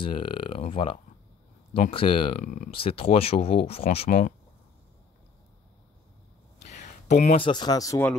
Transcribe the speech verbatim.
Euh, voilà. Donc, euh, ces trois chevaux, franchement, pour moi, ça sera soit le